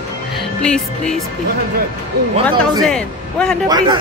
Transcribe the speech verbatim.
Please, please, please. one hundred. one thousand. one hundred, please.